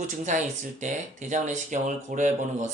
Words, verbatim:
증상이 있을 때 대장 내시경을 고려해보는 것을